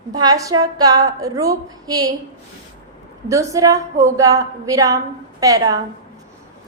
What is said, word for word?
भाषा का रूप ही दूसरा होगा विराम पैरा।